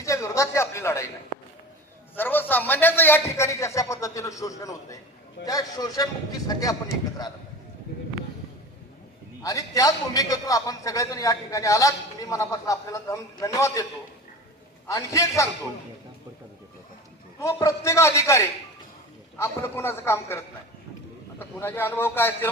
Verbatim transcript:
विरोधातली आपली लढाई नाही. सर्वसामान्यांचं या ठिकाणी कशा पद्धतीनं शोषण होतंय त्या शोषण मुक्तीसाठी आपण एकत्र आलो आणि त्याच भूमिकेतून आपण सगळेजण या ठिकाणी आलात. मी मनापासून आपल्याला धन्यवाद देतो. आणखी एक सांगतो, तो प्रत्येक अधिकारी आपलं कुणाचं काम करत नाही. आता कुणाचे अनुभव काय असतील